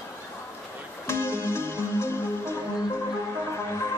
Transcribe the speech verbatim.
(no speech)